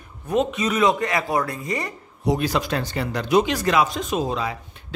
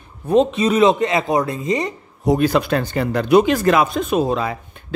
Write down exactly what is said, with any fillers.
वो Curie law के according ही होगी सब्सटेंस के अंदर, जो कि इस ग्राफ से शो हो रहा है।